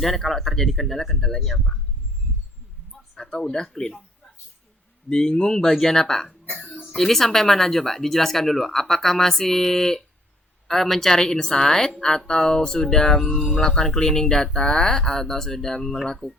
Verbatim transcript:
Dan kalau terjadi kendala, kendalanya apa? Atau udah clean? Bingung bagian apa? Ini sampai mana aja Pak? Dijelaskan dulu. Apakah masih uh, mencari insight, atau sudah melakukan cleaning data, atau sudah melakukan